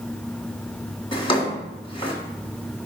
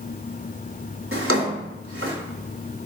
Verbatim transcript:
(no speech)